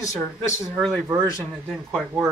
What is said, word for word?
This is an early version that didn't quite work.